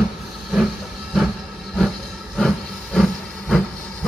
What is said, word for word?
(no speech)